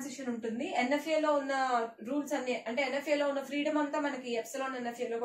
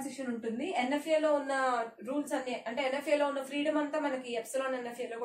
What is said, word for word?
Transition ఉంటుంది. NFA లో ఉన్న రూల్స్ అన్ని అంటే ఎన్ఎఫ్ఏ లో ఉన్న ఫ్రీడమ్ అంతా మనకి ఎప్సిలాన్ ఎన్ఎఫ్ఏ లో